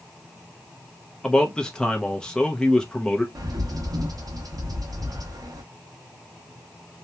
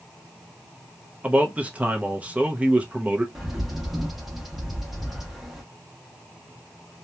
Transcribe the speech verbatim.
About this time also he was promoted